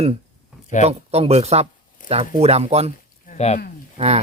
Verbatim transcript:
ต้องต้องเบิกทรัพย์จากปู่ดำก่อนครับอ่า